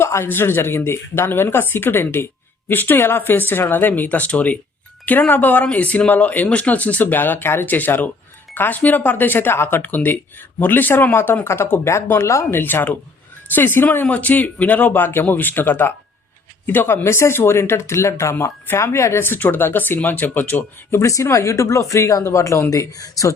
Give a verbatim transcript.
ఆ ఇన్సిడెంట్ జరిగింది, దాని వెనుక సీక్రెట్ ఏంటి, విష్ణు ఎలా ఫేస్ చేశాడు అన్నదే మిగతా స్టోరీ. కిరణ్ అబ్బవరం ఈ సినిమాలో ఎమోషనల్ సీన్స్ బాగా క్యారీ చేశారు. కాశ్మీర పరదేశ్ అయితే ఆకట్టుకుంది. మురళీ శర్మ మాత్రం కథకు బ్యాక్ బోన్లా నిలిచారు. సో ఈ సినిమా నేమ్ వచ్చి వినరో భాగ్యము విష్ణు కథ. ఇది ఒక message oriented thriller drama, family audience చూడదగ్గ సినిమా అని చెప్పొచ్చు. ఇప్పుడు ఈ సినిమా యూట్యూబ్లో ఫ్రీగా అందుబాటులో ఉంది. సో